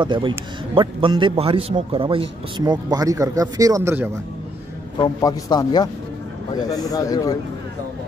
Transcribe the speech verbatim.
है भाई, बट बंदे बाहर ही स्मोक करा भाई, स्मोक बाहर ही करके फिर अंदर जावा। फ्रॉम पाकिस्तान या